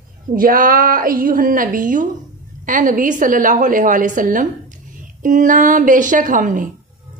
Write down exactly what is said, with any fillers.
या अय्युहन नबीयु, ए नबी सल्लल्लाहु अलैहि वसल्लम, इन्ना बेशक हमने,